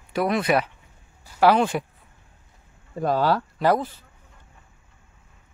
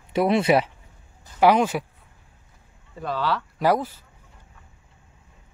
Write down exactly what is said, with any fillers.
તો શું છે આ શું છે એટલે હા નાવું